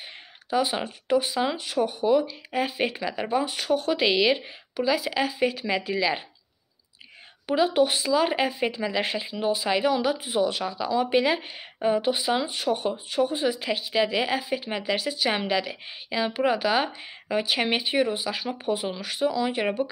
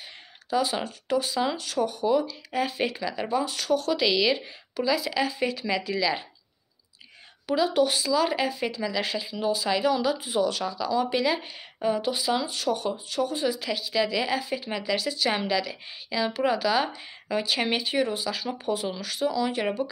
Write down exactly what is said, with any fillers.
Daha sonra dosyanın çoxu əfv etmədilər. Baxın, çoxu deyir. Burada isə əfv etmədilər. Burada dosyalar əfv etmədilər şəklində olsaydı, onda düz olacaqdı. Amma belə e, dosyanın çoxu, çoxu sözü təkdədir, əfv etmədilər isə cəmdədir. Yəni burada e, kəmiyyəti görə uzlaşma pozulmuşdu. Ona görə bu